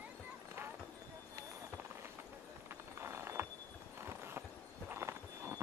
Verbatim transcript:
(no speech)